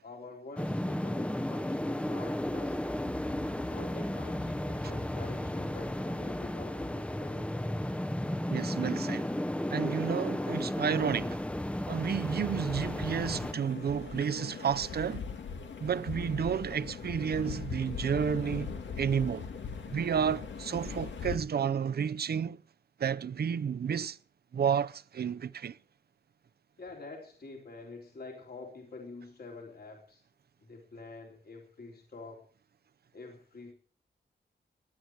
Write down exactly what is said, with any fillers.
Aber wir wollen... Yes, well said. And you know, it's ironic. We use G P S to go places faster, but we don't experience the journey anymore. We are so focused on reaching that we miss what's in between. Yeah, that's deep, man. It's like how people use travel apps. They plan every stop, every